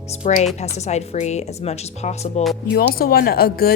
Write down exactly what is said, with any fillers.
spray pesticide free as much as possible. You also want a good